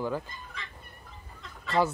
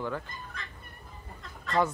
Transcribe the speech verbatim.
olarak kaz